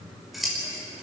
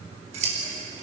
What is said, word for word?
(no speech)